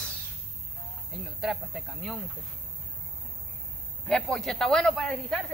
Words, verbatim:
Y no trapa este camión. Usted. ¿Qué poche está bueno para deslizarse?